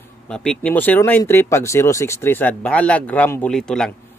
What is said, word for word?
Mapik ni mo zero nine three pag zero six three sad. Bahala, gram bulito lang.